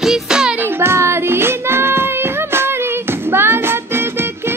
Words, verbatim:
की सारी बारी ना